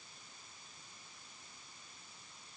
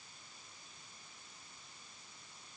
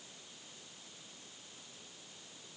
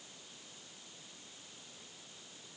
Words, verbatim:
(no speech)